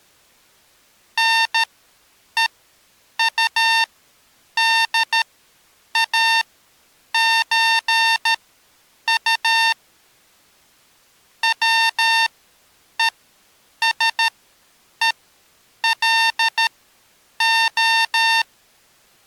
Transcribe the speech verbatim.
(no speech)